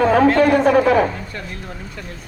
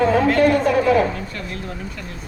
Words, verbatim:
ನಿಮಿಷ ನಿಮಿಷ